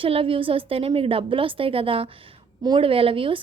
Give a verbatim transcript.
లక్షల వ్యూస్ వస్తేనే మీకు డబ్బులు వస్తాయి కదా. మూడు వేల వ్యూస్